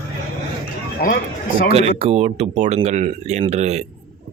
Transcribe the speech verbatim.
குக்கருக்கு ஓட்டு போடுங்கள் என்று